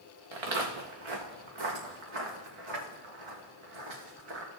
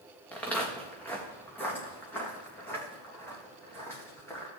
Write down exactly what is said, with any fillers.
(no speech)